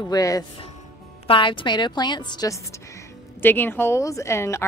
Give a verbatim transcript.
with five tomato plants, just digging holes in our